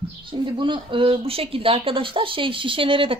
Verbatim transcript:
Şimdi bunu e, bu şekilde arkadaşlar şey şişelere de